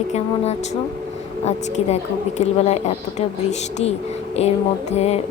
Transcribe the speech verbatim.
কেমন আছো? আজকে দেখো বিকেলবেলায় এতটা বৃষ্টি, এর মধ্যে